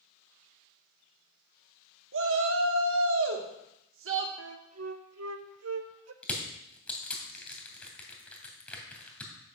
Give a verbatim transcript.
(no speech)